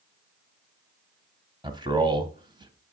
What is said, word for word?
After all,